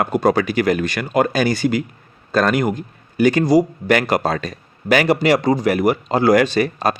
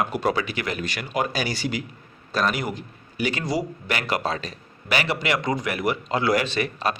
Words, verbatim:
आपको प्रॉपर्टी की वैल्यूएशन और एनईसी भी करानी होगी, लेकिन वो बैंक का पार्ट है। बैंक अपने अप्रूव्ड वैल्यूअर और लॉयर से आप